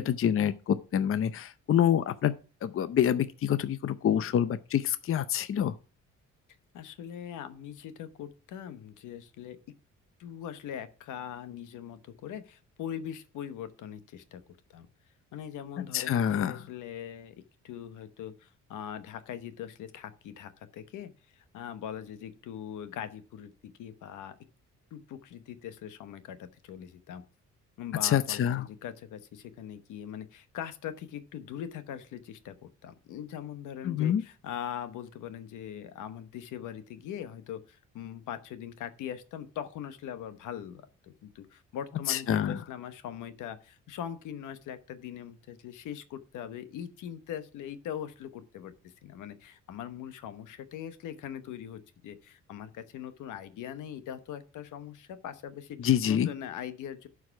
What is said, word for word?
এটা জেনারেট করতেন? মানে কোনো আপনার আ গ বে ব্যক্তিগত কি কোনো কৌশল বা ট্রিকস কি আছিল? আসলে আমি যেটা করতাম যে আসলে একটু আসলে একা নিজের মতো করে পরিবেশ পরিবর্তনের চেষ্টা করতাম। মানে যেমন ধরেন আচ্ছা। যে আসলে একটু হয়তো আ ঢাকায় যেহেতু আসলে থাকি, ঢাকা থেকে আ বলা যায় যে একটু গাজীপুরের দিকে বা একটু প্রকৃতিতে আসলে সময় কাটাতে চলে যেতাম। বা আচ্ছা, আচ্ছা। বলা যায় যে কাছাকাছি সেখানে গিয়ে মানে কাজটা থেকে একটু দূরে থাকার আসলে চেষ্টা করতাম। উম যেমন ধরেন হু, যে হু। আ বলতে পারেন যে আমার দেশের বাড়িতে গিয়ে হয়তো উম পাঁচ ছয় দিন কাটিয়ে আসতাম। তখন আসলে আবার ভাল লাগতো। কিন্তু বর্তমানে আচ্ছা। যেহেতু আসলে আমার সময়টা সংকীর্ণ আসলে একটা দিনের মধ্যে আসলে শেষ করতে হবে। এই চিন্তা আসলে এইটাও আসলে করতে পারতেছি না। মানে আমার মূল সমস্যাটাই আসলে এখানে তৈরি হচ্ছে যে আমার কাছে নতুন আইডিয়া নেই, এটাও তো একটা সমস্যা। পাশাপাশি জি, জি। নতুন আইডিয়ার জ